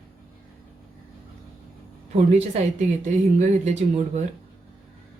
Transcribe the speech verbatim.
फोडणीचे साहित्य घेते. हिंग घेतले चिमूटभर,